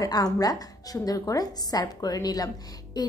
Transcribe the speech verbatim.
আমরা সুন্দর করে সার্ভ করে নিলাম।